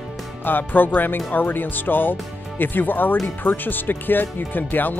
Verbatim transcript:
uh, programming already installed. If you've already purchased a kit, you can download